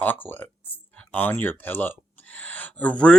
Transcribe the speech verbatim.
chocolates on your pillow.